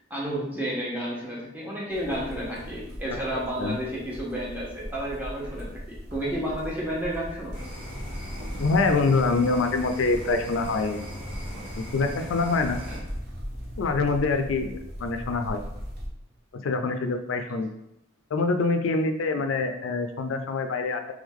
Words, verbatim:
আনুর চেইনের গান শুনে থাকি। অনেকের গান শুনে থাকি। এছাড়া আচ্ছা। বাংলাদেশী কিছু ব্যান্ড আছে, তাদের গানও শুনে থাকি। তুমি কি বাংলাদেশী ব্যান্ডের গান শোনো? হ্যাঁ বন্ধু, আমিও মাঝে মধ্যে প্রায় শোনা হয়। খুব একটা শোনা হয় না। মাঝে মধ্যে আরকি মানে শোনা হয়। হচ্ছে যখনই সুযোগ পাই শুনি। তো বন্ধু তুমি কি এমনিতে মানে অ্যা সন্ধ্যার সময় বাইরে আড্ডা